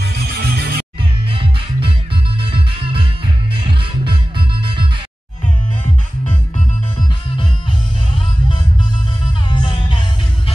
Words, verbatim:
(no speech)